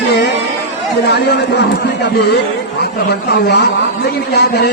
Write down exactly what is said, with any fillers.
खिलाड़ियों में थोड़ा हंसने का भी बनता हुआ, लेकिन क्या करें।